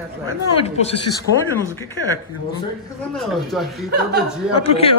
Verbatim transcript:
Mas não, tipo, você se esconde, não sei o que que é. Com certeza não, eu tô aqui todo dia. Mas por quê?